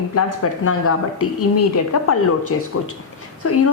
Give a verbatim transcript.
Implants పెడుతున్నాం కాబట్టి ఇమీడియట్గా పళ్ళు లోడ్ చేసుకోవచ్చు. సో ఈ